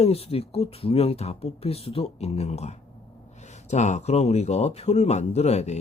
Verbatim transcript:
명일 수도 있고 두 명이 다 뽑힐 수도 있는 거야. 자, 그럼 우리 이거 표를 만들어야 돼.